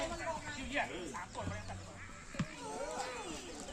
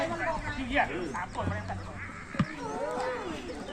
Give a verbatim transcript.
ที่เหี้ยสามคนมาเล่นตัด